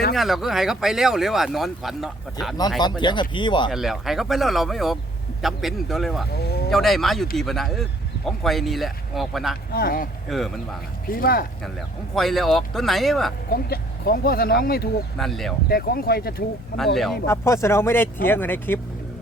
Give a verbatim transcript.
เป็นงานเราก็ให้เขาไปแล้วเลยว่านอนฝันเนาะนอนฝันเถียงกับพี่ว่ะกันแล้วให้เขาไปแล้วเราไม่ออกจำเป็นตัวเลยว่ะเจ้าได้มาอยู่ตีปะนะเออของข่อยนี่แหละออกปะนะเออมันว่าพี่ว่านั่นแล้วของข่อยเลยออกตัวไหนวะของของพ่อสนองไม่ถูกนั่นแล้วแต่ของข่อยจะถูกนั่นแล้วพ่อสนองไม่ได้เถียงอยู่ในคลิป